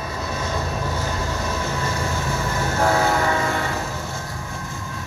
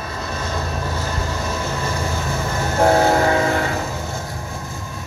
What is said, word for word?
(no speech)